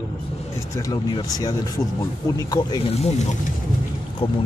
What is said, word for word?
Esta es la universidad del fútbol, único en el mundo. Como